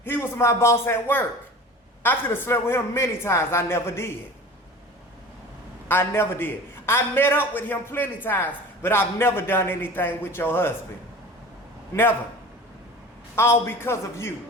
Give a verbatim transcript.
He was my boss at work. I could have slept with him many times. I never did. I never did. I met up with him plenty times, but I've never done anything with your husband. Never. All because of you.